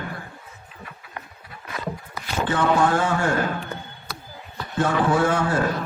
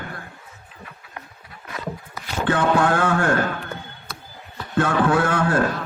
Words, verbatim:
क्या पाया है, क्या खोया है।